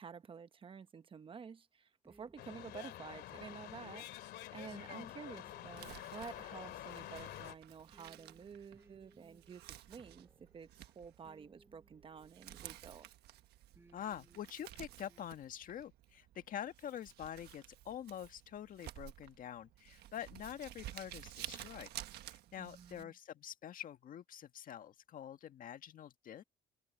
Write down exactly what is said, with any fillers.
caterpillar turns into mush before becoming a butterfly. Didn't know that. And I'm curious though, what helps a butterfly know how to move and use its wings if its whole body was broken down and rebuilt? Ah, what you picked up on is true. The caterpillar's body gets almost totally broken down, but not every part is destroyed. Now, there are Mm, some special groups of cells called imaginal discs